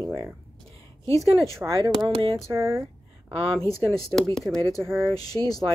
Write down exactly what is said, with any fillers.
anywhere. He's going to try to romance her. Um, he's going to still be committed to her. She's like